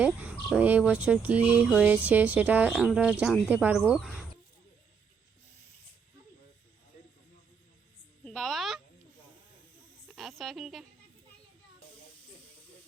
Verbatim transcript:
তো এই বছর কি হয়েছে সেটা আমরা জানতে পারবো। বাবা আসো এখানকার